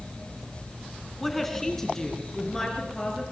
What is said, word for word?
What has she to do with my deposit